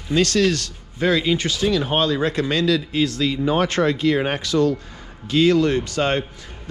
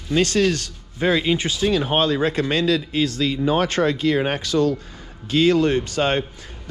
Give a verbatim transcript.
And this is very interesting and highly recommended, is the Nitro Gear and Axle gear lube. So